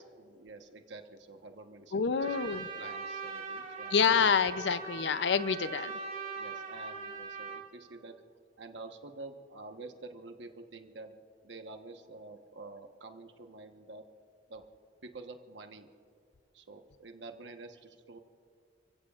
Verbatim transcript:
Yes, exactly. So herbal medicines, which is from Mm. plants only. So I agree with Yeah, that. exactly. Yeah, I agree to that. Yes, and uh, so if we see that, and also the always the rural people think that they'll always uh, uh, comes to mind that the because of money. So in the urban areas, it is so.